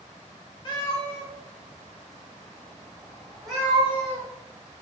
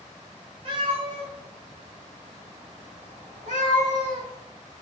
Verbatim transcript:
(no speech)